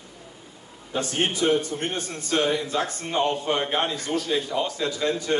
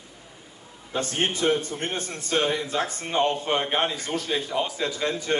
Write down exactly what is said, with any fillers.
Das sieht äh, zumindest äh, in Sachsen auch äh, gar nicht so schlecht aus. Der Trend äh